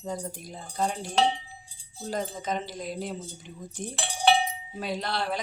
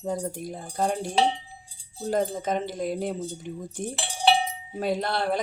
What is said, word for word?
இதாக பார்த்தீங்களா, கரண்டி உள்ளே இருந்த கரண்டியில் எண்ணெயை வந்து இப்படி ஊற்றி நம்ம எல்லா விளக்கு